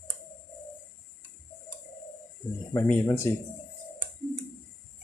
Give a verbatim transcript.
ใบมีดมันสิ